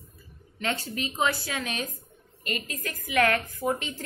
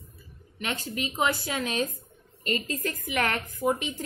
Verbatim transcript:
Next B question is eighty-six lakh forty-three